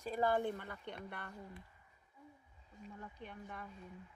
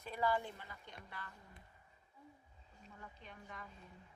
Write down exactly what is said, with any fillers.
Sa ilalim malaki ang dahon. Malaki ang dahon.